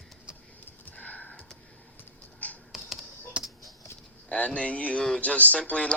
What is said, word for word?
And then you just simply